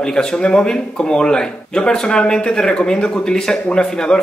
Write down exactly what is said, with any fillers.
aplicación de móvil como online. Yo personalmente te recomiendo que utilices un afinador